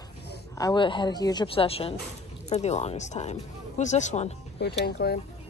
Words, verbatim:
I would had a huge obsession for the longest time. Who's this one? Wu-Tang Clan.